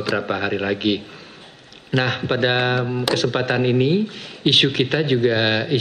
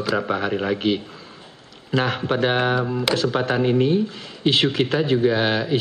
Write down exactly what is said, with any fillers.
beberapa hari lagi. Nah, pada kesempatan ini isu kita juga